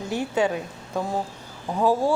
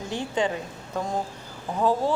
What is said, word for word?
літери, тому говоримо.